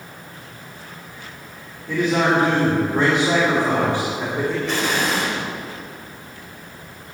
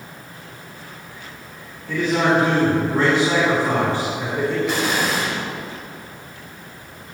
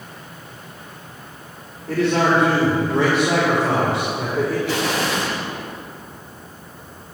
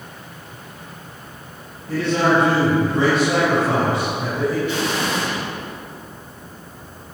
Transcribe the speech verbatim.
It is our due, great sacrifice at the